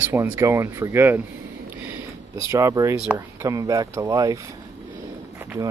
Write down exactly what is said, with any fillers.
This one's going for good. The strawberries are coming back to life.